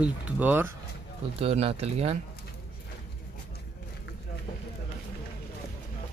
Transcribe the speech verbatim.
Pult bor, pult o'rnatilgan.